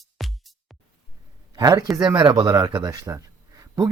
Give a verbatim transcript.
Herkese merhabalar arkadaşlar.